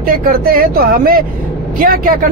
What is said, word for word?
करते हैं तो हमें क्या क्या करना